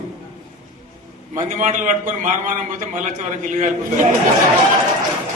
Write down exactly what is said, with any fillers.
మంది మాటలు పట్టుకొని మారమానం పోతే మళ్ళీ వచ్చే వరకు ఇల్లు కాలిపోతుంది.